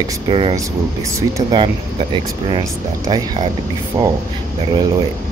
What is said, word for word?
experience will be sweeter than the experience that I had before the railway